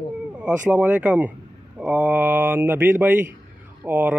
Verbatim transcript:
अस्सलाम वालेकुम नबील भाई और